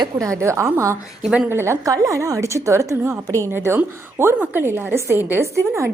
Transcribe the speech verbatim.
கூடாது, ஆமாம் இவங்களெல்லாம் கல்லால் அடித்து துரத்தணும் அப்படின்னதும் ஊர் மக்கள் எல்லாரும் சேர்ந்து சிவனை